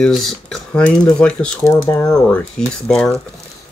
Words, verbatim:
is kind of like a score bar or a Heath bar.